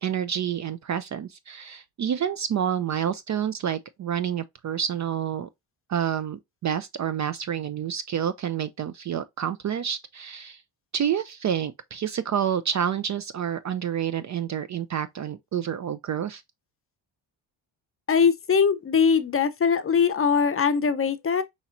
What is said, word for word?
energy, and presence. Even small milestones like running a personal um, best or mastering a new skill can make them feel accomplished. Do you think physical challenges are underrated in their impact on overall growth? I think they definitely are underrated.